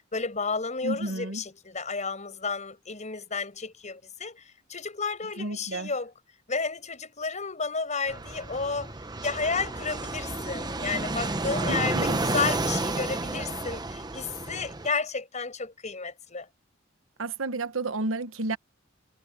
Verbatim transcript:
Böyle Hı bağlanıyoruz ya bir hı. şekilde ayağımızdan, elimizden çekiyor bizi. Çocuklarda öyle bir şey Kesinlikle. yok ve, hani, çocukların bana verdiği o ya, hayal kurabilirsin, yani, baktığın yerde güzel bir şey görebilirsin hissi gerçekten çok kıymetli. Aslında bir noktada onların